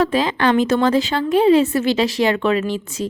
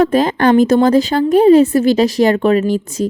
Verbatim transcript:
আমি তোমাদের সঙ্গে রেসিপিটা শেয়ার করে নিচ্ছি।